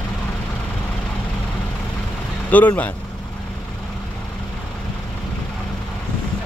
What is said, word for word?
Turun Mas.